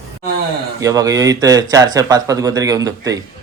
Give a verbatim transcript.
हे बघा, यो इथं चार चार पाच पाच गोदरे घेऊन झोपतोय.